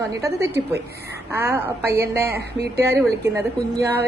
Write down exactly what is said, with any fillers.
പറഞ്ഞിട്ട് അത് തെറ്റിപ്പോയി. ആ പയ്യനെ വീട്ടുകാർ വിളിക്കുന്നത് കുഞ്ഞാവ